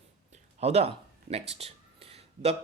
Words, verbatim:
ಹೌದಾ? Next, the